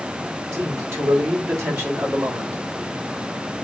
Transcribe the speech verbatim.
to relieve the tension of the moment.